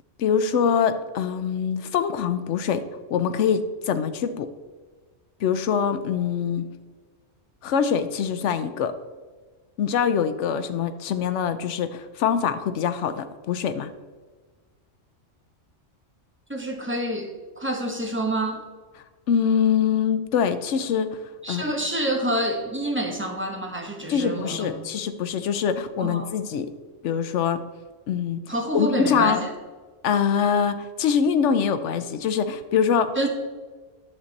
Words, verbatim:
比如说，嗯，疯狂补水，我们可以怎么去补？比如说，嗯，喝水其实算一个。你知道有一个什么什么样的就是方法会比较好的补水吗？就是可以快速吸收吗？嗯，对，其实呃，是是和医美相关的吗？还是只其实是不是，其运动？实不是，就是我们自哦，己，比如说，嗯，和护我们肤品没关系。平常，呃，其实运动也有关系，就是比如说。